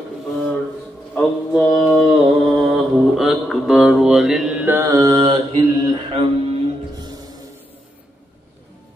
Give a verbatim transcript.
Allahu Akbar walillahil hamd.